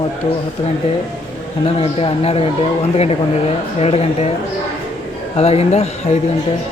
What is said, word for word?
ಹತ್ತು ಹತ್ತು ಗಂಟೆ ಹನ್ನೊಂದು ಗಂಟೆ ಹನ್ನೆರಡು ಗಂಟೆ ಒಂದು ಗಂಟೆಗೆ ಒಂದಿದೆ ಎರಡು ಗಂಟೆ ಅದಾಗಿಂದ ಐದು ಗಂಟೆ